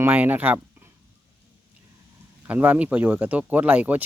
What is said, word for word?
ใหม่นะครับคันว่ามีประโยชน์ก็กดไลค์กด